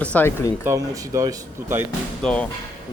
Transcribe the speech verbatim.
Recycling. To musi dojść tutaj do